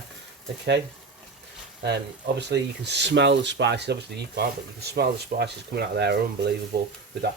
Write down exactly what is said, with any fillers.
Okay. Um, obviously you can smell the spices, obviously you can't, but you can smell the spices coming out of there are unbelievable with that